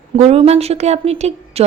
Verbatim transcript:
গরুর মাংসকে আপনি ঠিক